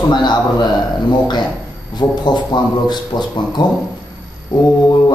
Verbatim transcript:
معنا عبر الموقع فو بروف دوت بلوغسبوت دوت كوم و